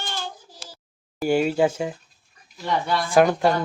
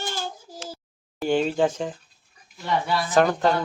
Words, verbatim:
એવી જશે સણતર